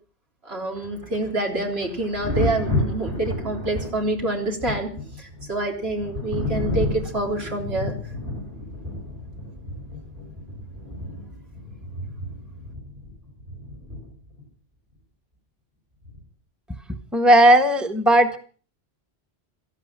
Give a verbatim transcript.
um, things that they are making now, they are m- very complex for me to understand. So I think we can take it forward from here. Well, but